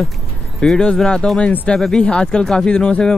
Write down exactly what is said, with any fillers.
Videos बनाता हूँ मैं इंस्टा पे भी। आजकल काफ़ी दिनों से मैं